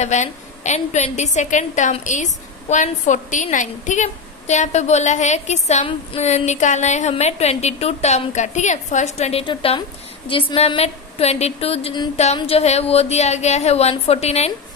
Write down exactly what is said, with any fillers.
Seven and twenty second term is one forty nine. ठीक है, तो यहाँ पे बोला है कि सम निकालना है हमें ट्वेंटी टू टर्म का। ठीक है, फर्स्ट ट्वेंटी टू टर्म जिसमें हमें ट्वेंटी टू टर्म जो है वो दिया गया है वन फोर्टी नाइन